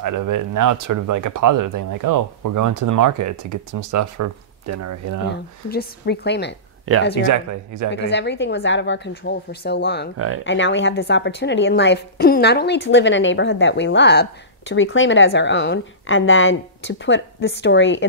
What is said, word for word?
out of it. And now it's sort of like a positive thing, like, oh, we're going to the market to get some stuff for dinner, you know? Yeah. Just reclaim it. Yeah, exactly, own. exactly. Because everything was out of our control for so long. Right. And now we have this opportunity in life, not only to live in a neighborhood that we love, to reclaim it as our own, and then to put the story in